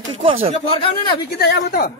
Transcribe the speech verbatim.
के कसो यो फर्काउनु न बिकिँदै अब त